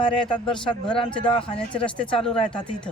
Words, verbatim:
राहतात, बरसात भर आमचे दवाखान्याचे रस्ते चालू राहतात इथं.